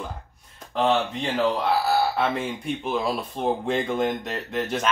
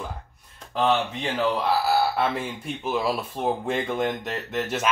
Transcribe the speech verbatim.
Uh, you know, I, I mean, people are on the floor wiggling. They're, they're just